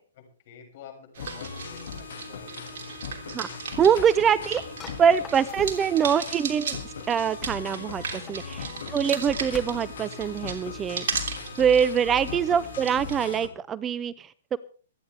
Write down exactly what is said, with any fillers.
Okay. તો આ બધા हाँ, हूँ गुजराती पर पसंद है नॉर्थ इंडियन अ, खाना बहुत पसंद है। छोले भटूरे बहुत पसंद है मुझे। फिर वैराइटीज़ ऑफ पराठा लाइक अभी भी तो